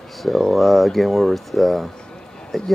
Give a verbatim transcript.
So uh, again, we're with uh,